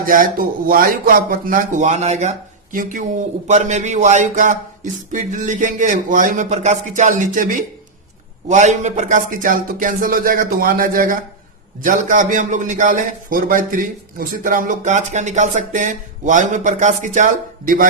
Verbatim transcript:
जाए तो वायु का अपवर्तनांक वन आएगा, क्योंकि ऊपर में भी वायु का स्पीड लिखेंगे, वायु में प्रकाश की चाल, नीचे भी वायु में प्रकाश की चाल, तो कैंसिल हो जाएगा तो वन आ जाएगा। जल का अभी हम लोग निकाले फोर बाई थ्री, उसी तरह हम लोग कांच का निकाल सकते हैं, वायु में प्रकाश की चाल डिवाइड